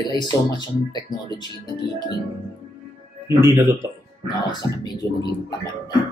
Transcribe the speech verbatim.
Ay so much ang technology nagiging hindi na totoo. Oo, saka medyo naging tamad na.